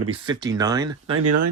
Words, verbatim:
to be fifty-nine ninety-nine.